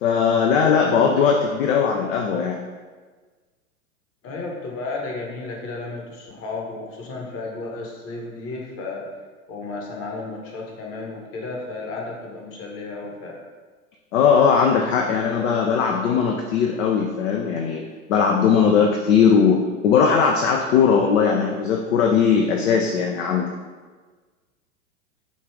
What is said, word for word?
فلا لا بقضي وقت كبير قوي على القهوة يعني. ايوه، بتبقى قعدة جميلة كده، لمة الصحاب، وخصوصا في أجواء الصيف دي. ف ومثلا على الماتشات كمان وكده، فالقعدة بتبقى مسلية أوي فعلا. اه اه عندك حق، يعني انا ب- بلعب دومنة كتير قوي فاهم، يعني بلعب دومنة ده كتير و... وبروح العب ساعات كورة والله، يعني حجوزات كورة دي اساسي يعني عندي.